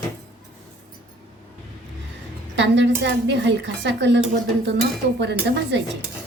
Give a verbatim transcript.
तांदळाचा अगदी हलकासा कलर बदलतो ना तोपर्यंत भाजायचे.